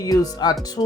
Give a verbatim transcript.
use a two